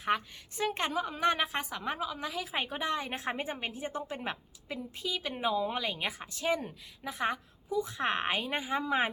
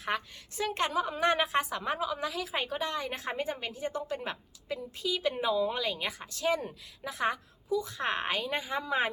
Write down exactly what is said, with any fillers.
นะคะซึ่งการมอบอำนาจนะคะสามารถมอบอำนาจให้ใครก็ได้นะคะไม่จำเป็นที่จะต้องเป็นแบบเป็นพี่เป็นน้องอะไรอย่างเงี้ยค่ะเช่นนะคะผู้ขายนะคะมา